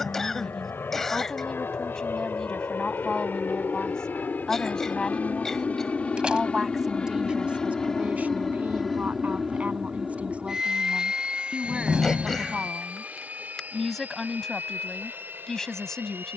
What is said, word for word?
openly reproaching their leader for not following their advice, others demanding more food, all waxing dangerous as privation and pain brought out the animal instincts lurking in them. Few words of the following. Music uninterruptedly. Guiche's assiduity.